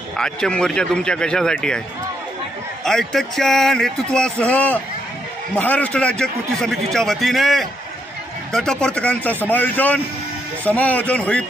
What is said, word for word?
आजचा मोर्चा तुमच्या कशासाठी आहे? आयटकच्या नेतृत्वासह महाराष्ट्र राज्य कृती समितीच्या वतीने गटप्रवर्तकांचं समायोजन समायोजन होई